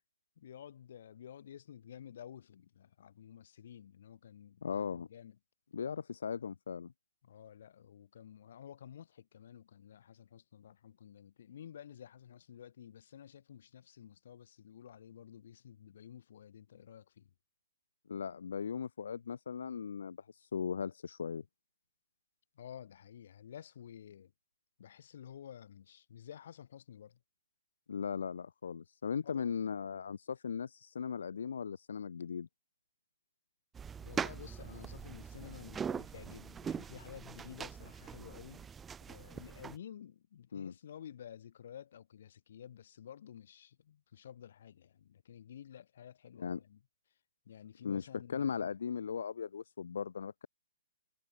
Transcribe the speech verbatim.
بيقعد بيقعد يسند جامد قوي في ال- على الممثلين، ان هو كان مخرج اه، جامد. بيعرف يساعدهم فعلا. اه لا، وكان هو كان مضحك كمان، وكان لا حسن حسني الله يرحمه كان جامد. مين بقى اللي زي حسن حسني دلوقتي؟ بس انا شايفه مش نفس المستوى، بس بيقولوا عليه برضه بيسند بيومي فؤاد. انت ايه رايك فيه؟ لا، بيومي فؤاد مثلا بحسه هلس شوية. اه ده حقيقي هلاس، وبحس اللي هو مش مش زي حسن حسني برضه. لا لا لا خالص. طب انت اه من آه، انصاف الناس السينما القديمة ولا السينما الجديدة؟ والله بص، انا انصح ان السينما القديمه، في حاجات جديده بتبقى حلوه قوي. آه، القديم مم. بتحس ان هو بيبقى ذكريات او كلاسيكيات، بس برضه مش مش افضل حاجه يعني. لكن الجديد لا، في حاجات حلوه قوي يعني. يعني يعني في مش بتكلم على مثلا، القديم اللي هو ابيض واسود برضه، انا